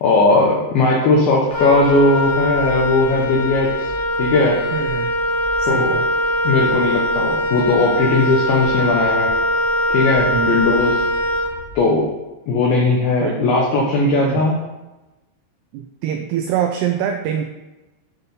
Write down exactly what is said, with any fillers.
और माइक्रोसॉफ्ट का जो है वो है बिल गेट्स, ठीक है। हम्म हम्म, तो सही कहा। मेरे को नहीं लगता, वो तो ऑपरेटिंग सिस्टम उसने बनाया है, ठीक है, हम्म विंडोज। तो वो नहीं है। लास्ट ऑप्शन क्या था? ती, तीसरा ऑप्शन था टिम।